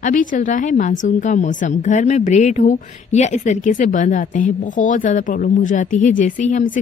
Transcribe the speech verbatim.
अभी चल रहा है मानसून का मौसम, घर में ब्रेड हो या इस तरीके से बंद आते हैं, बहुत ज्यादा प्रॉब्लम हो जाती है। जैसे ही हम इसे